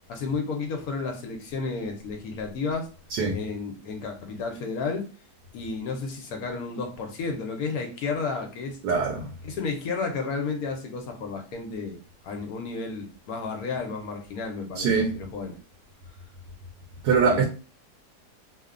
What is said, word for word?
hace muy poquito fueron las elecciones legislativas sí. en, en Capital Federal y no sé si sacaron un dos por ciento, lo que es la izquierda, que es, claro. es una izquierda que realmente hace cosas por la gente a un nivel más barrial, más marginal, me parece, sí. pero bueno. Pero la,